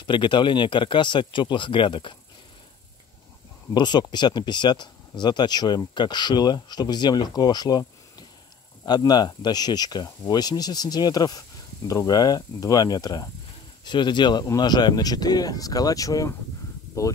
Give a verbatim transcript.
Приготовление каркаса теплых грядок. Брусок пятьдесят на пятьдесят. Затачиваем как шило, чтобы в землю легко вошло. Одна дощечка восемьдесят сантиметров, другая два метра. Все это дело умножаем на четыре, сколачиваем.